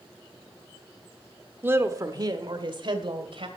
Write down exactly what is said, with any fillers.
little from him or his headlong